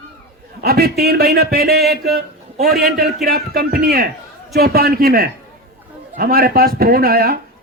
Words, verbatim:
अभी तीन महीने पहले एक ओरिएंटल क्राफ्ट कंपनी है चौपान की में, हमारे पास फोन आया